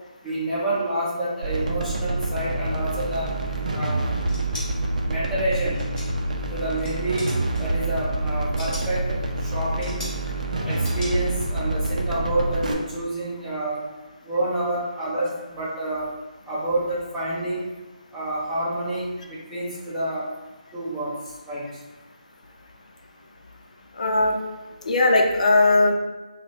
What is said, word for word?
We never lost that emotional side and also the uh, mentorization to the maybe that is a uh, perfect shopping experience and think about that in choosing uh, one or others but uh, about that finding uh, harmony between the two worlds, right? Uh, yeah, like uh,